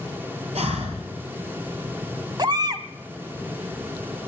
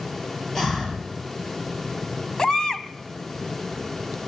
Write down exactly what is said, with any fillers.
(no speech)